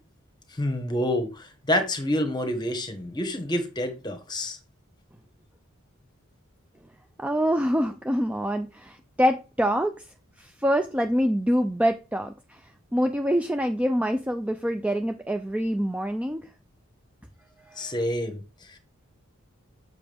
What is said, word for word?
Hmm, whoa, that's real motivation. You should give TED Talks. Oh, come on. TED Talks? First, let me do bed talks. Motivation I give myself before getting up every morning. Same.